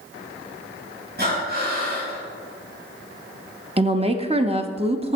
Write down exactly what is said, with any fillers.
And I'll make her enough blue